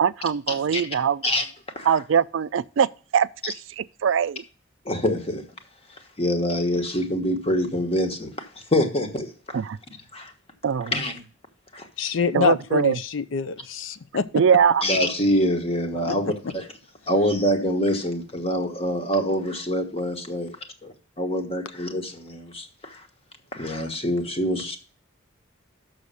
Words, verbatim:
I can't believe how how different it made after she prayed. Yeah, nah, yeah, she can be pretty convincing. um, she not pretty, she is. Yeah. Nah, she is. Yeah, nah, I went back. I went back and listened because I uh, I overslept last night. So I went back and listened. It was, yeah, she was she was.